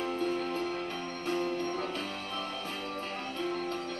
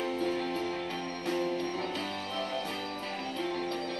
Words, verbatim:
(no speech)